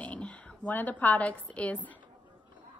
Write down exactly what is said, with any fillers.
One of the products is